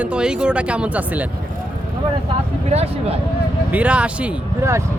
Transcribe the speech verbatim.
তো এই গরুটা কেমন চাচ্ছিলেন? বিরাশি ভাই। বিরাশি বিরাশি